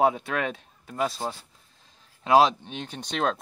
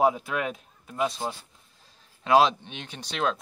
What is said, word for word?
A lot of thread to mess with, and all you can see where it